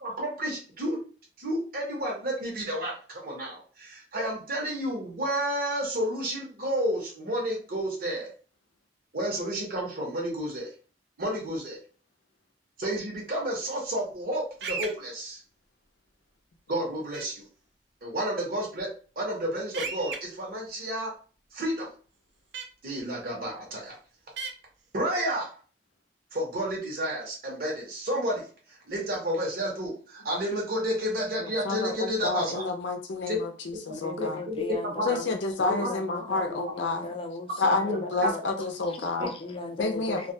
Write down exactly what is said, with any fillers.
accomplish, do, do anyone, let me be the one. Come on now. I am telling you, where solution goes, money goes there. Where solution comes from, money goes there. Money goes there. So if you become a source of hope to the hopeless, God will bless you. And one of the God's one of the blessings of God is financial freedom. Prayer for godly desires and burdens. Somebody lift up for myself too. In the mighty name of Jesus, oh God. Place your desires in my heart, oh God. That I may bless others, oh God. Make me a